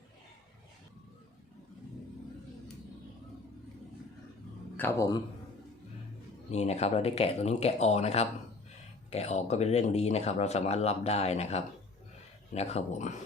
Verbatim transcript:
ครับผมนี่นะครับเราได้แกะตัวนี้แกะออกนะครับแกะออกก็เป็นเรื่องดีนะครับเราสามารถรับได้นะครับนะครับผม